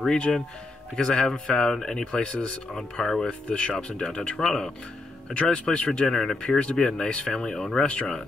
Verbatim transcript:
region because I haven't found any places on par with the shops in downtown Toronto. I tried this place for dinner and it appears to be a nice family-owned restaurant.